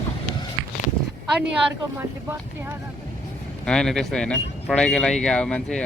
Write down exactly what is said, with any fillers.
अनि अर्को मनले बस्ती होइन त्यस्तो होइन पढाइको लागि अब मान्छे